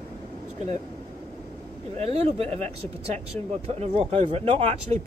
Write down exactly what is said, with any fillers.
Just going to give it a little bit of extra protection by putting a rock over it, not actually